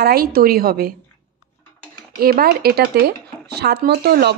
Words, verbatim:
ছাড়াই তৈরি হবে। এবার এটাতে স্বাদ মতো লবণ